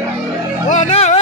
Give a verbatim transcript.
Oh, no.